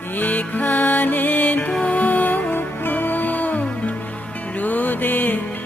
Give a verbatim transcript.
এখানে দুঃখ রোদে